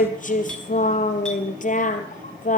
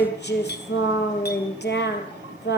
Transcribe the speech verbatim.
Just falling down.